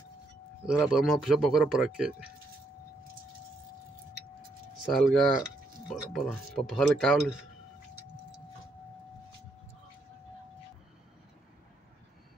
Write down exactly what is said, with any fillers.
Ahora podemos puchar por afuera para que salga, para, para, para pasarle cables.